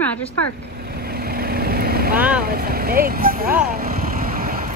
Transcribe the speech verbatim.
Rogers Park. Wow, it's a big truck.